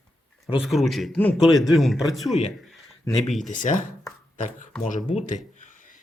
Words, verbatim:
розкручуєте. Ну, коли двигун працює, не бійтеся, так може бути.